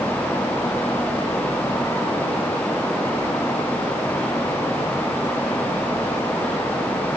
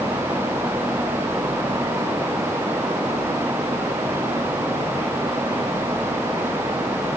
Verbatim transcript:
(no speech)